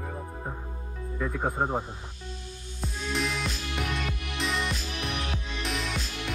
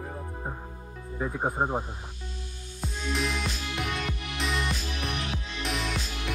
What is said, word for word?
वेळ वाचवता, शरीराची कसरत वाचवता.